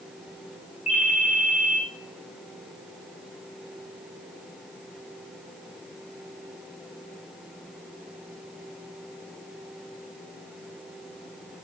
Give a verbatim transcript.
(no speech)